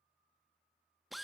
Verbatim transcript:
(no speech)